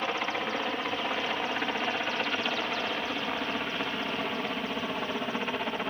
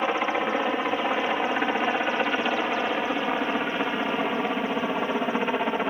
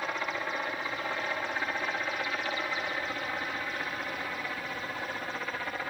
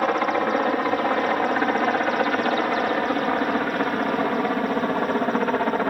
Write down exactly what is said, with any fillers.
(no speech)